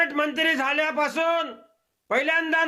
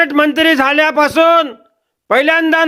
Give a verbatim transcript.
मंत्री झाल्यापासून पहिल्यांदा